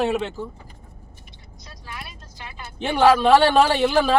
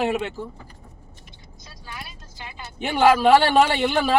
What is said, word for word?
ಹೇಳಬೇಕು? ಏನು ನಾಳೆ ನಾಳೆ ಎಲ್ಲ